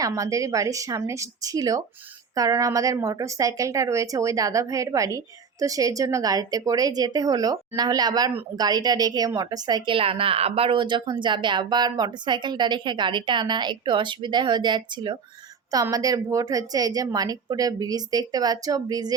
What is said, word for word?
আমাদেরই বাড়ির সামনে ছিল, কারণ আমাদের মোটর সাইকেলটা রয়েছে ওই দাদা ভাইয়ের বাড়ি, তো সেই জন্য গাড়িতে করেই যেতে হলো। না হলে আবার গাড়িটা রেখে মোটর সাইকেল আনা, আবার ও যখন যাবে আবার মোটর সাইকেলটা রেখে গাড়িটা আনা একটু অসুবিধা হয়ে যাচ্ছিল। তো আমাদের ভোট হচ্ছে এই যে মানিকপুরে ব্রিজ দেখতে পাচ্ছ, ব্রিজে